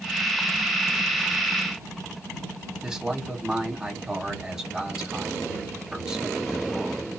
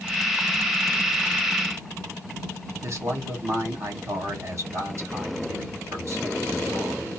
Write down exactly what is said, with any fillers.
This life of mine I guard as God's highway from sin and wrong.